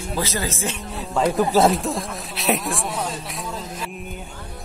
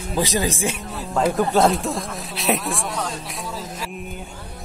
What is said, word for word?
বসে রয়েছে ভাই খুব ক্লান্ত।